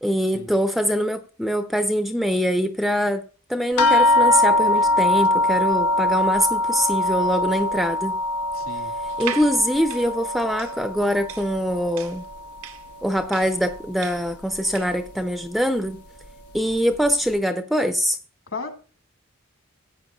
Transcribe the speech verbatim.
E tô fazendo meu, meu pezinho de meia aí pra. Também não quero financiar por muito tempo, eu quero pagar o máximo possível logo na entrada. Sim. Inclusive, eu vou falar co- agora com o, o rapaz da, da concessionária que tá me ajudando. E eu posso te ligar depois? Claro.